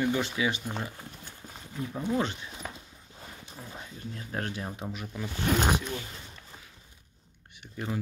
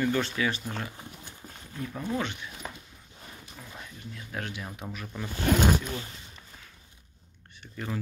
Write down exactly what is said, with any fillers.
Дождь, конечно же, не поможет. Нет дождя, там уже понакупили всего. Всякой ерунды.